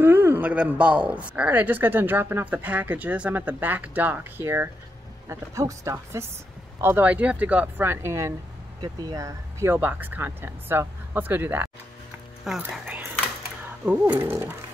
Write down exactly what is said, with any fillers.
Mmm, look at them balls. All right, I just got done dropping off the packages. I'm at the back dock here at the post office. Although I do have to go up front and get the uh, P O box content. So let's go do that. Okay. Ooh,